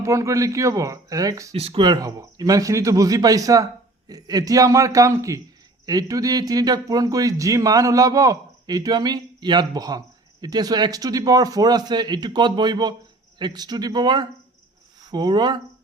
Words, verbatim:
পূৰণ কৰিলে কি হ'ব x স্কয়াৰ হ'ব ইমানখিনিটো বুজি পাইছা এতিয়া আমাৰ কাম কি এইটো দি তিনিটাক পূৰণ কৰি যি মান ওলাব এইটো আমি ইয়াত বহাম এতিয়া so x to the power four আছে এইটো কত বহিব x to the power four ৰ